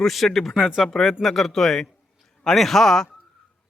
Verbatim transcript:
दृश्य टिपण्याचा प्रयत्न करतो आहे आणि हा